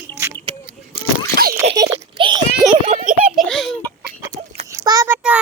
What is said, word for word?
Papa to.